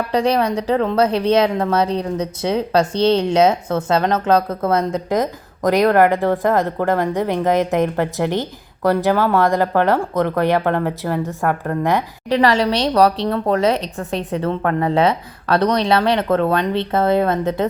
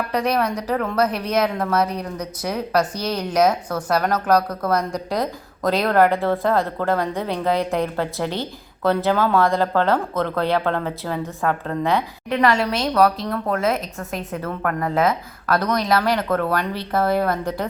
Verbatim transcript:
சாப்பிட்டதே வந்துட்டு ரொம்ப ஹெவியாக இருந்த மாதிரி இருந்துச்சு, பசியே இல்லை. ஸோ செவன் ஓ கிளாக்குக்கு வந்துட்டு ஒரே ஒரு அடை தோசை, அது கூட வந்து வெங்காய தயிர் பச்சடி, கொஞ்சமாக மாதுளப்பழம், ஒரு கொய்யாப்பழம் வச்சு வந்து சாப்பிட்ருந்தேன். ரெண்டு நாளுமே வாக்கிங்கும் போல் எக்ஸசைஸ் எதுவும் பண்ணலை. அதுவும் இல்லாமல் எனக்கு ஒரு ஒன் வீக்காகவே வந்துட்டு